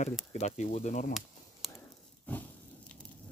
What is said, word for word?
Dacă e udă normal.